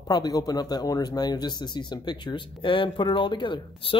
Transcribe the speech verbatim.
Probably open up that owner's manual just to see some pictures and put it all together. So